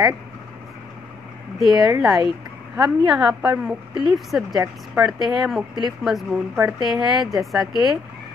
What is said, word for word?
There like. हम यहाँ पर मुख्तलिफ सब्जेक्ट्स पढ़ते हैं, मुख्तलिफ मज़मून पढ़ते हैं, जैसा कि